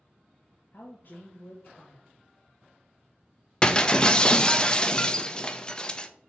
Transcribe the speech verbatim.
How Jane would come.